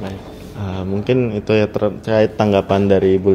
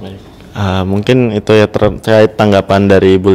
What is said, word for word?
Uh, mungkin itu ya terkait tanggapan dari Bu